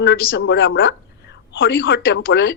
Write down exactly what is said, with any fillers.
পনেরো ডিসেম্বরে আমরা হরিহর টেম্পলে